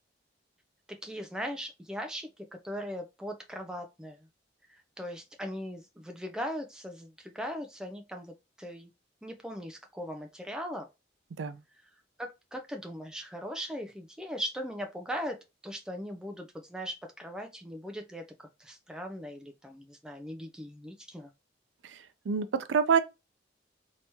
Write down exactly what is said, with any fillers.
Такие, знаешь, ящики, которые подкроватные. То есть они з выдвигаются, сдвигаются, они там вот, э, не помню из какого материала. Да. Как как ты думаешь, хорошая их идея? Что меня пугает, то, что они будут, вот знаешь, под кроватью. Не будет ли это как-то странно или там, не знаю, не гигиенично? Н под кровать